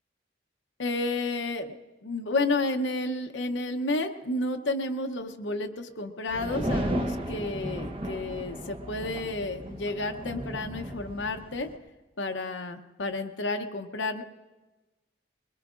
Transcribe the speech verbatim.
Eh, bueno, en el en el Met no tenemos los boletos comprados, sabemos que que se puede llegar temprano, informarte para para entrar y comprar.